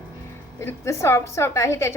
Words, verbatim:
soft soft आहे त्याच्या